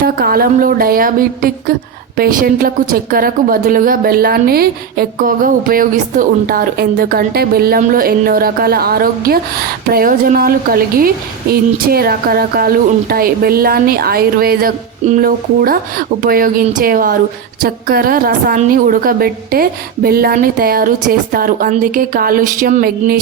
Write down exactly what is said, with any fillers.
కాలంలో డయాబెటిక్ పేషెంట్లకు చక్కెరకు బదులుగా బెల్లాన్ని ఎక్కువగా ఉపయోగిస్తూ ఉంటారు. ఎందుకంటే బెల్లంలో ఎన్నో రకాల ఆరోగ్య ప్రయోజనాలు కలిగి ఇంచే రకరకాలు ఉంటాయి. బెల్లాన్ని ఆయుర్వేదంలో కూడా ఉపయోగించేవారు. చక్కెర రసాన్ని ఉడకబెట్టే బెల్లాన్ని తయారు చేస్తారు. అందుకే కాల్షియం, మెగ్నీషియం